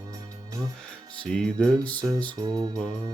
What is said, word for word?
See, this is over.